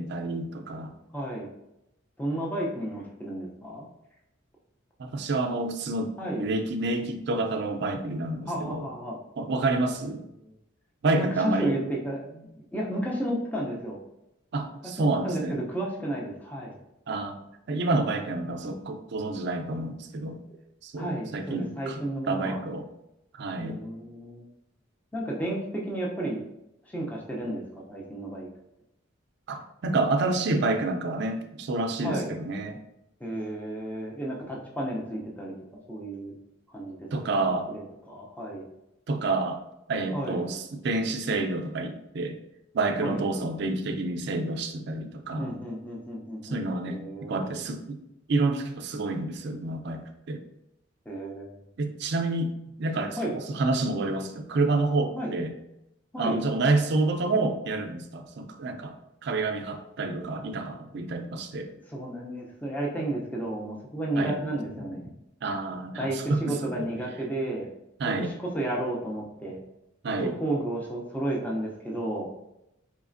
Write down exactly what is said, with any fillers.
たりとか。はい。どんなバイクに乗ってるんですか？私はあの普通のネイキ、ネイキッド型のバイクになるんですけど、わかります？バイクってあんまり。いや、昔乗ってたんですよ。あ、そうなんですね。詳しくないです。はい。あ、今のバイクなんかはそうご存知ないと思うんですけど、はい、最近買ったバイクを。はい。なんか電気的にやっぱり進化してるんですか、最近のバイク。あ、なんか新しいバイクなんかはね、そうらしいですけどね。はい、へえ、なんかタッチパネルついてたりとか、そういう感じで。とか、はい、とか、えっと、はい、電子制御とか言って、バイクの動作を電気的に制御してたりとか、そういうのはね、こうやってす、色々結構すごいんですよ、このバイクって。え、ちなみに、だから、はい、話戻りますけど、車の方って、はい、あの、じゃあ内装とかもやるんですか？そのなんか、壁紙貼ったりとか、板貼ったりとかして。そうなんです。やりたいんですけど、そこが苦手なんですよね。はい、ああ、バイク仕事が苦手で、はい、今年こそやろうと思って、はい、工具を揃えたんですけど、